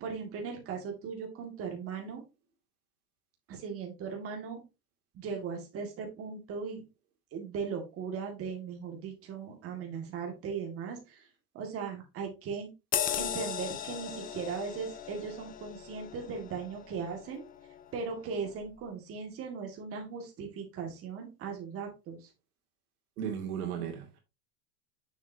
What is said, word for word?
Por ejemplo, en el caso tuyo con tu hermano, si bien tu hermano llegó hasta este punto y eh, de locura, de, mejor dicho, amenazarte y demás, o sea, hay que entender que ni siquiera a veces ellos son conscientes del daño que hacen, pero que esa inconsciencia no es una justificación a sus actos. De ninguna manera.